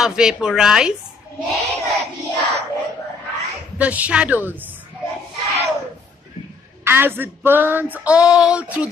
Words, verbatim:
vaporize, May the diya vaporize the shadows, the shadows as it burns all through